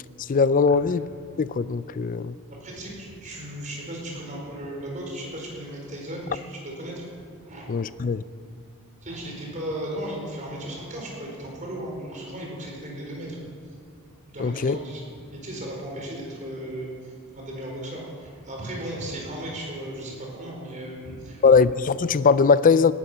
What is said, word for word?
S'il a vraiment envie, il peut couper, quoi. Donc, euh, Après, tu sais, tu, tu- je sais pas si tu connais un peu le- la boxe, je sais pas si tu connais Mike Tyson, tu, tu dois connaître. ouais, je connais. Tu sais qu'il était pas. Non, il fait un mètre soixante-quinze, je crois, il était en poids lourd, hein. Donc souvent, il boxait des mecs de deux mètres. Il a rien Ok. fait. Et tu sais, ça l'a pas empêché d'être euh, un des meilleurs boxeurs. Après, bon, c'est un mec sur euh, je sais pas combien, mais. euh, Voilà. Et puis surtout, tu me parles de Mike Tyson.